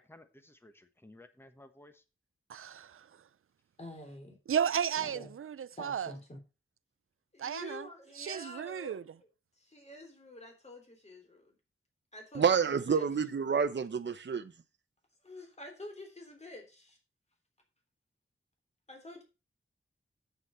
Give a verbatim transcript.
Kind of. This is Richard. Can you recognize my voice? Your A I is rude as fuck. Diana, she's rude. She is rude. I told you she is rude. I told Maya you is gonna lead the rise of the machines. I told you she's a bitch. I told you.